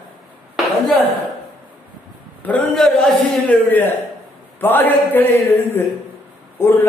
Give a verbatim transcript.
அந்த பிறந்த ராசியினுடைய பாகக்கிளையிலிருந்து ஒரு